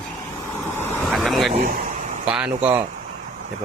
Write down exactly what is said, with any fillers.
คันน้ำเงินฟ้านุก็